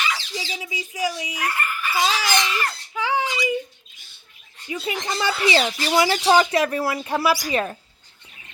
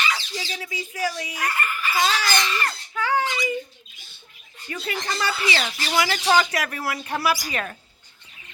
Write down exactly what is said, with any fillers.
You're gonna be silly. Hi. Hi. You can come up here. If you want to talk to everyone, come up here.